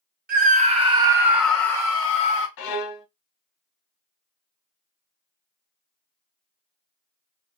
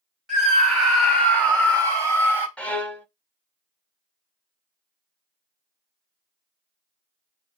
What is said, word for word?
(no speech)